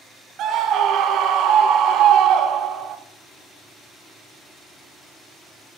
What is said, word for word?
(no speech)